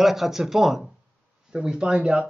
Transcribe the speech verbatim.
הצפון, that we find out